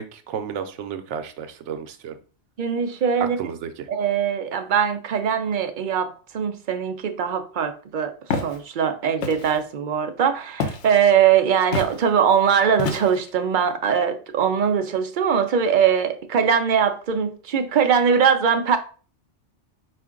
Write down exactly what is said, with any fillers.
kombinasyonunu bir karşılaştıralım istiyorum. Şimdi şöyle, Aklımızdaki. eee, ben kalemle yaptım. Seninki daha farklı sonuçlar elde edersin bu arada. Eee, yani tabii onlarla da çalıştım ben. eee, onlarla da çalıştım ama tabii eee, kalemle yaptım. Çünkü kalemle biraz ben pe-